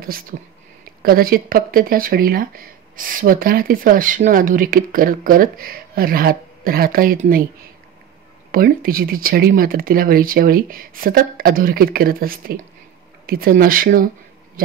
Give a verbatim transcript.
असतो. कदाचित फक्त त्या छडीला स्वतःला तिचं असणं अधोरेखित करत करत राहत राहता येत नाही, पण तिची ती छडी मात्र तिला वेळीच्या वेळी सतत अधोरेखित करत असते. तिचं नसणं